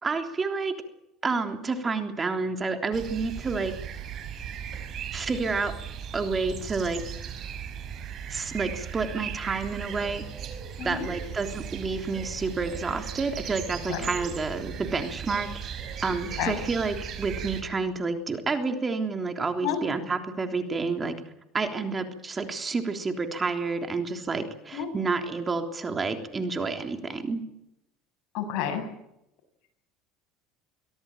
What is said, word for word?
I feel like, um, to find balance, I I would need to, like, figure out a way to, like s like, split my time in a way that, like, doesn't leave me super exhausted. I feel like that's, like, Right. kind of the the benchmark, um, 'cause I Okay. feel like with me trying to, like, do everything and, like, always be Uh-huh. on top of everything, like, I end up just, like, super, super tired and just, like, Uh-huh. not able to, like, enjoy anything. Okay.